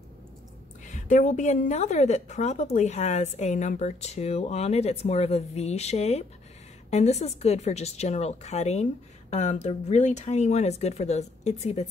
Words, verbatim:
There will be another that probably has a number two on it. It's more of a V shape, and this is good for just general cutting. Um, the really tiny one is good for those itsy bitsy